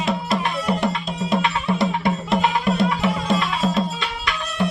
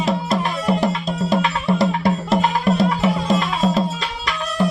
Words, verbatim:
(no speech)